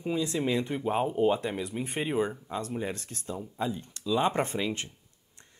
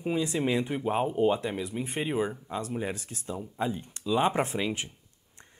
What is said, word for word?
conhecimento igual ou até mesmo inferior às mulheres que estão ali. Lá para frente,